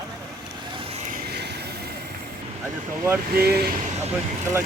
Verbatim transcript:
આજે સવારથી આપણે કલાક